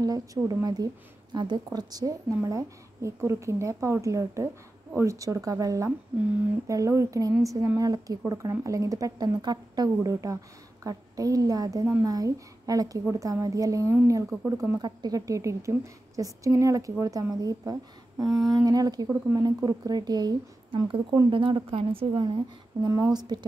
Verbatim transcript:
നല്ല ചൂട് മതി. അത് കുറച്ച് നമ്മൾ ഈ കുറുക്കിൻ്റെ പൗഡറിലോട്ട് ഒഴിച്ചു കൊടുക്കുക. വെള്ളം വെള്ളം ഒഴിക്കുന്നതിനനുസരിച്ച് നമ്മൾ ഇളക്കി കൊടുക്കണം, അല്ലെങ്കിൽ ഇത് പെട്ടെന്ന് കട്ട കൂടും കേട്ടോ. കട്ടയില്ലാതെ നന്നായി ഇളക്കി കൊടുത്താൽ മതി, അല്ലെങ്കിൽ ഉണ്ണികൾക്ക് കൊടുക്കുമ്പോൾ കട്ടി കട്ടിയിട്ടിരിക്കും. ജസ്റ്റ് ഇങ്ങനെ ഇളക്കി കൊടുത്താൽ മതി. ഇപ്പോൾ ഇങ്ങനെ ഇളക്കി കൊടുക്കുമ്പോൾ കുറുക്ക് റെഡിയായി. നമുക്കത് കൊണ്ട് നടക്കാനും സുഖമാണ്. നമ്മൾ ഹോസ്പിറ്റൽ